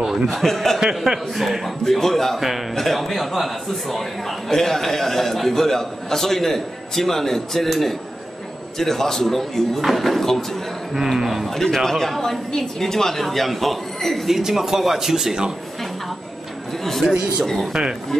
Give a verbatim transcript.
袂配啊，表没有乱了，是手很忙。哎呀哎呀哎呀，袂配啊！啊，所以呢，即马呢，这个呢，这个法术拢由阮来控制啦。嗯，啊，你即马念，你即马念吼，你即马看我手势吼。哎，好。你的意思吼。